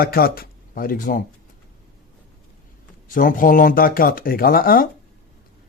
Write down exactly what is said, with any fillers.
A quatre, par exemple. Si on prend lambda quatre égale à un,